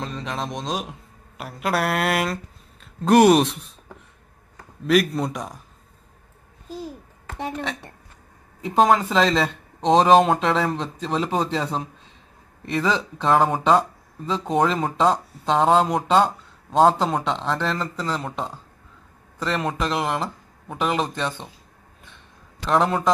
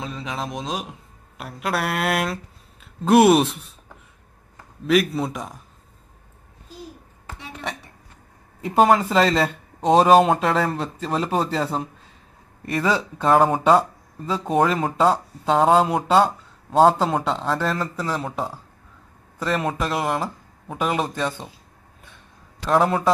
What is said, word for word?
നമ്മൾ കാണാൻ പോകുന്നത് ഗൂസ് ബിഗ് മുട്ട. ഇപ്പൊ മനസ്സിലായില്ലേ ഓരോ മുട്ടയുടെയും വലുപ്പ വ്യത്യാസം? ഇത് കാടമുട്ട, ഇത് കോഴിമുട്ട, താറാമുട്ട, വാത്തമുട്ട, അരയന്നത്തിന് മുട്ട. ഇത്രയും മുട്ടകളാണ് മുട്ടകളുടെ വ്യത്യാസം. കാടമുട്ട